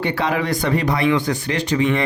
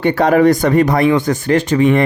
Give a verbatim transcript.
के कारण वे सभी भाइयों से श्रेष्ठ भी हैं।